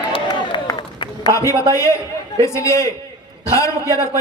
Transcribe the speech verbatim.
आप ही बताइए। इसलिए धर्म की अगर